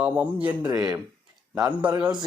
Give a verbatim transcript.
என்று நண்பர்கள்